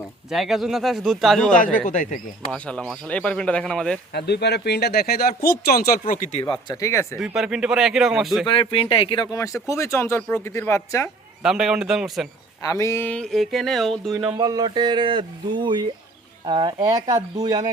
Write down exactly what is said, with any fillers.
জায়গা জন্য দুধ আসবে কোথায় থেকে? মাশাআল্লাহ মাশাআল্লাহ। এই পার প্রিন্টটা দেখেন আমাদের। হ্যাঁ দুই পারের প্রিন্টটা দেখাই দাও। আর খুব চঞ্চল প্রকৃতির বাচ্চা, ঠিক আছে? দুই পারের প্রিন্টে পরে একই রকম আসছে। দুই পারের প্রিন্টটা একই রকম আসছে, খুবই চঞ্চল প্রকৃতির বাচ্চা। দামটা কেমন নির্ধারণ করছেন? আমি এখানেও দুই নম্বর লটের দুই এক আর দুই আমি